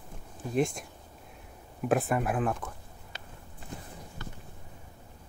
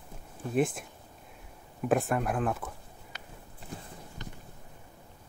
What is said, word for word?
Есть. Бросаем гранатку.